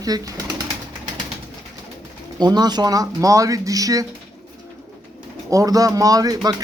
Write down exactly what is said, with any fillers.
erkek. Ondan sonra mavi dişi. Orada mavi bak